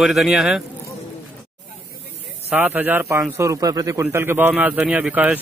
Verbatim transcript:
और धनिया है सात हजार पाँच सौ रूपये प्रति कुंटल के भाव में आज धनिया बिका है।